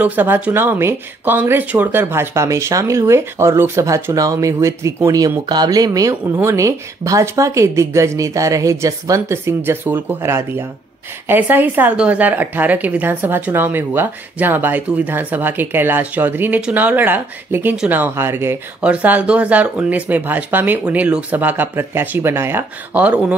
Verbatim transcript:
लोकसभा चुनाव में कांग्रेस छोड़कर भाजपा में शामिल हुए और लोकसभा चुनाव में हुए त्रिकोणीय मुकाबले में उन्होंने भाजपा के दिग्गज नेता रहे जसवंत सिंह जसोल को हरा दिया। ऐसा ही साल दो हज़ार अठारह के विधानसभा चुनाव में हुआ, जहां बायतू विधानसभा के कैलाश चौधरी ने चुनाव लड़ा लेकिन चुनाव हार गए और साल दो हज़ार उन्नीस में भाजपा में उन्हें लोकसभा का प्रत्याशी बनाया और उन्होंने